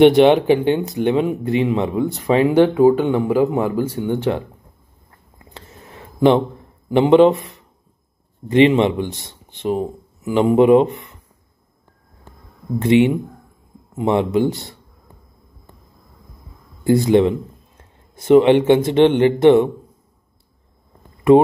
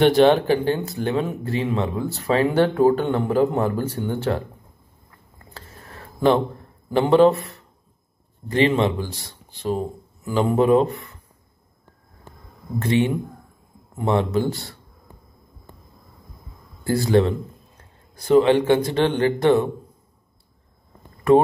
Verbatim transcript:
The jar contains eleven green marbles. Find the total number of marbles in the jar. Now, number of green marbles. So, number of green marbles is eleven. So, I'll consider let the